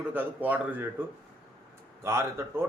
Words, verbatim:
కాదు, quarter jet car అయితే total